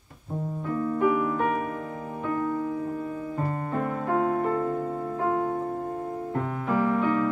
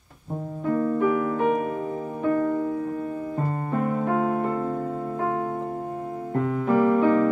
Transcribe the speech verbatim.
(no speech)